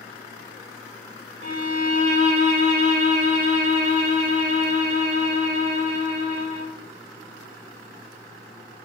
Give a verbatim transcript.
(no speech)